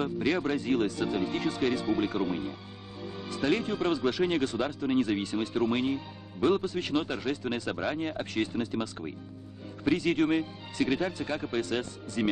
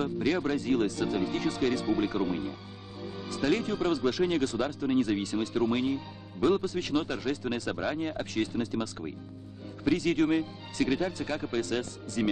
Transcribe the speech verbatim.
преобразилась Социалистическая Республика Румыния. Столетию провозглашения государственной независимости Румынии было посвящено торжественное собрание общественности Москвы. В президиуме секретарь ЦК КПСС Земельный